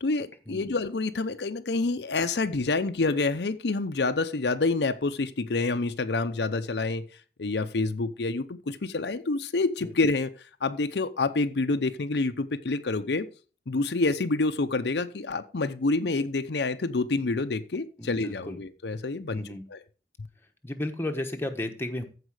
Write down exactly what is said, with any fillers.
तो ये ये जो एल्गोरिथम है कहीं न कहीं ऐसा डिज़ाइन किया गया है कि हम ज़्यादा से ज़्यादा इन ऐपों से स्टिक रहें, हम इंस्टाग्राम ज़्यादा चलाएँ या फ़ेसबुक या यूट्यूब कुछ भी चलाएँ तो उससे चिपके रहें। आप देखें आप एक वीडियो देखने के लिए यूट्यूब पे क्लिक करोगे, दूसरी ऐसी वीडियो शो कर देगा कि आप मजबूरी में एक देखने आए थे दो तीन वीडियो देख के चले बिल्कुल। जाओगे। तो ऐसा ये बन हुँ, हुँ। चुका है। जी, बिल्कुल और जैसे कि आप देखते भी